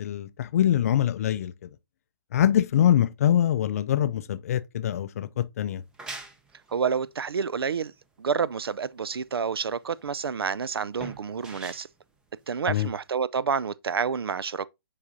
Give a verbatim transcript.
التحويل للعملا قليل كده، أعدّل في نوع المحتوى والّا أجرّب مسابقات كده أو شراكات تانية؟ هو لو التحليل قليل جرب مسابقات بسيطة أو شراكات مثلا مع ناس عندهم جمهور مناسب. التنويع في تمام. المحتوى طبعا والتعاون مع شركاء